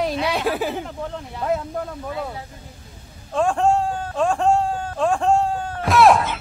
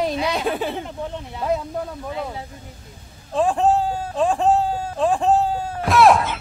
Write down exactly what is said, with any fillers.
नहीं नहीं बोलो ना यार भाई, हम दोनों बोलो। ओहो ओहो ओहो